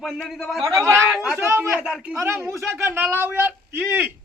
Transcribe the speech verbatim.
પંદર ની તો વાત બરોબર. આ તો ત્રીસ હજાર કી. અરે હું શું કર ના લાવ યાર તી